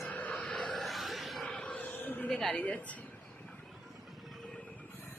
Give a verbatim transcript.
দিকে গাড়ি যাচ্ছে।